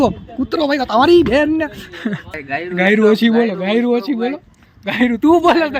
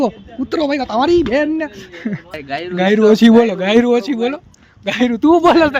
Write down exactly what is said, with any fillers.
કૂતરો ભાઈ તમારી બેન ને ગાયરું ઓછી બોલો ગાયરું ઓછી બોલો ગાયરું તું બોલો